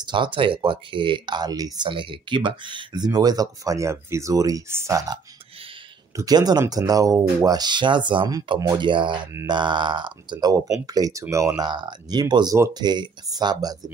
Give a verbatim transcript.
Starter ya kwake Ali Salehe Kiba zimeweza kufanya vizuri sana. Tukianza na mtandao wa Shazam pamoja na mtandao wa Boomplay, tumeona nyimbo zote saba zime